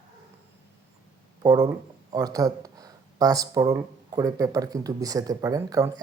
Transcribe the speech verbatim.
পরল অর্থাৎ পাঁচ পরল করে পেপার কিন্তু বিছাতে পারেন, কারণ